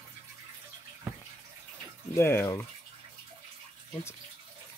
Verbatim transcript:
Damn. What's